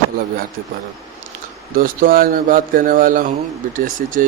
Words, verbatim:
सफल अभ्यर्थी पर। दोस्तों आज मैं बात करने वाला हूँ बी टी एस सी